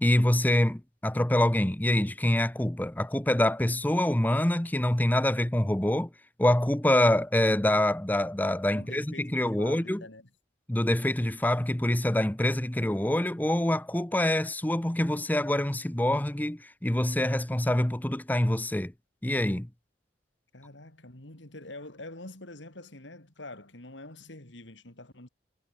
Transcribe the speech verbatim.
e você atropela alguém. E aí, de quem é a culpa? A culpa é da pessoa humana que não tem nada a ver com o robô? Ou a culpa é da, da, da, da Do empresa que defeito de criou o olho, fábrica, né? do defeito de fábrica e por isso é da empresa que criou o olho? Ou a culpa é sua porque você agora é um ciborgue e você é responsável por tudo que está em você? E aí? Caraca, muito interessante. É, o- é o lance, por exemplo, assim, né? Claro que não é um ser vivo, a gente não está falando